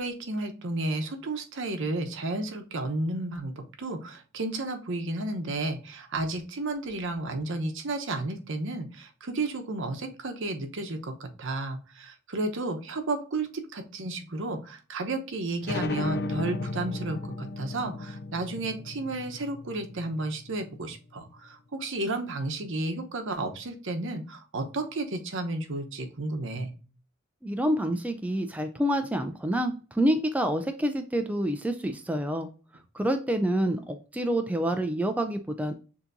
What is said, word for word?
트워킹 활동의 소통 스타일을 자연스럽게 얻는 방법도 괜찮아 보이긴 하는데 아직 팀원들이랑 완전히 친하지 않을 때는 그게 조금 어색하게 느껴질 것 같아. 그래도 협업 꿀팁 같은 식으로 가볍게 얘기하면 덜 부담스러울 것 같아서 나중에 팀을 새로 꾸릴 때 한번 시도해 보고 싶어. 혹시 이런 방식이 효과가 없을 때는 어떻게 대처하면 좋을지 궁금해. 이런 방식이 잘 통하지 않거나 분위기가 어색해질 때도 있을 수 있어요. 그럴 때는 억지로 대화를 이어가기보단